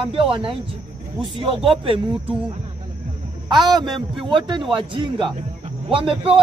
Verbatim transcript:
Ambia wananchi usiogope mtu. Hao M P wote ni wajinga. Wamepewa